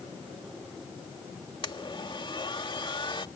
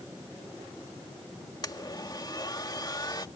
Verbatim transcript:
(no speech)